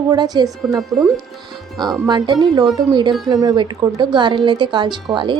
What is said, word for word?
కూడా చేసుకున్నప్పుడు మంటని లో టు మీడియం ఫ్లేమ్లో పెట్టుకుంటూ గారెలను అయితే కాల్చుకోవాలి.